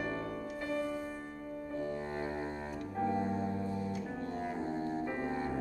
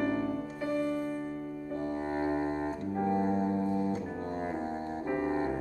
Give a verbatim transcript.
(no speech)